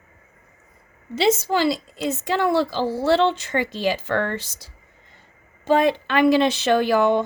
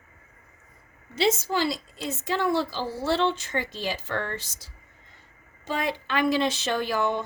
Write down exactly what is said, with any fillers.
This one is gonna look a little tricky at first, but I'm gonna show y'all